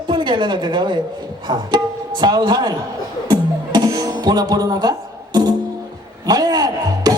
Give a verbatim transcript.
पण घ्यायला नका का वे? हा सावधान, पुन्हा पडू नका. मळ्यात